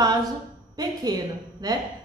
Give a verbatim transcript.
prazo pequeno, né?